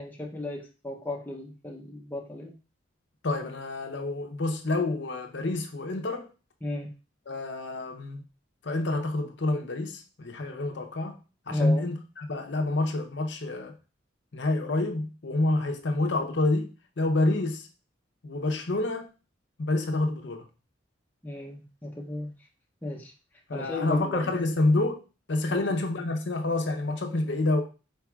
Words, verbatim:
يعني شايف مين اللي هيكسب توقعك لل- في البطل يعني؟ طيب انا لو بص لو باريس وانتر، امم آم، فانتر هتاخد البطوله من باريس، ودي حاجه غير متوقعه عشان اه انتر لعبه لعبه ماتش ماتش نهائي قريب وهما هيستموتوا على البطوله دي. لو باريس وبرشلونه، باريس هتاخد البطوله. امم هتبقى ماشي. انا شايف فانا بفكر خارج ال... الصندوق، بس خلينا نشوف بقى نفسنا خلاص، يعني الماتشات مش بعيده